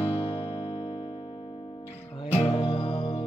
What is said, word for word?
(no speech)